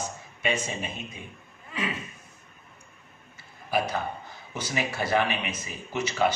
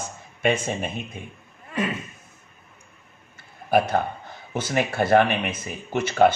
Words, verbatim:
पैसे नहीं थे अतः उसने खजाने में से कुछ का